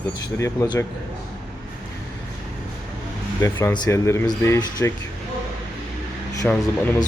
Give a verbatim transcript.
atışları yapılacak. Diferansiyellerimiz değişecek. Şanzımanımız